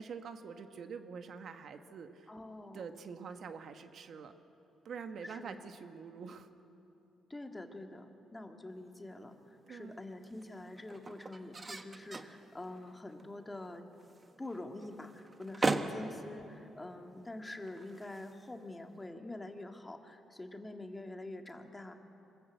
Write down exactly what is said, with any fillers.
医生告诉我这绝对不会伤害孩子的情况下，我还是吃了，不然没办法继续母乳。对的对的，那我就理解了。是的，哎呀，听起来这个过程也确实是呃很多的不容易吧，不能说艰辛，嗯，但是应该后面会越来越好，随着妹妹越越来越长大。